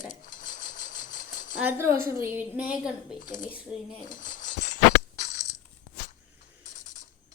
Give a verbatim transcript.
അടുത്ത പ്രാവശ്യം വിനേഗർ ഉപയോഗിക്കാം. വിനേഗർ